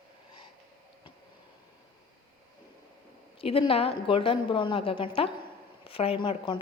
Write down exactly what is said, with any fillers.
ಇದನ್ನು golden brown ಆಗೋ ಗಂಟ ಫ್ರೈ ಮಾಡ್ಕೊಂಡ್ರೆ